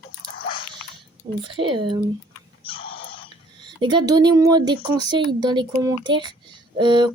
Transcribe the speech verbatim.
En vrai, euh... les gars, donnez-moi des conseils dans les commentaires. Euh,